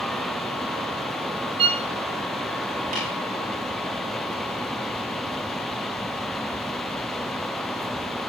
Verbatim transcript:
(no speech)